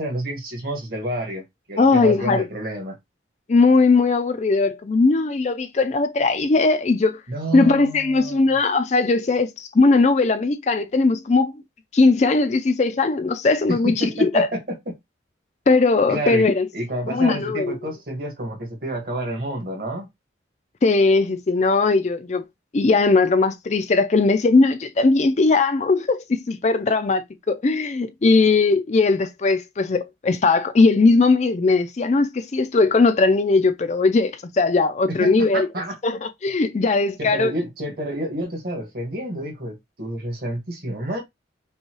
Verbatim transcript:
Los dientes chismosos del barrio, que Ay, no el problema. Muy, muy aburridor, como no, y lo vi con otra, y, y yo, no. Pero parecemos una, o sea, yo decía, esto es como una novela mexicana, y tenemos como quince años, dieciséis años, no sé, somos muy chiquitas. Pero, claro, pero eran y, y cuando pasaban ese tipo de cosas sentías como que se te iba a acabar el mundo, ¿no? Sí, sí, sí, no, y yo, yo, y además lo más triste era que él me decía, no, yo también te amo, así súper dramático, y, y él después, pues, estaba, y él mismo me, me decía, no, es que sí, estuve con otra niña, y yo, pero oye, o sea, ya, otro nivel, ya descaro. Che, pero, che, pero yo, yo te estaba defendiendo, hijo de tu resantísimo mamá.